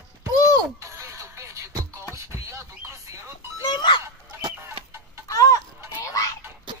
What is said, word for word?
Uh! Neymar! Ah, Neymar!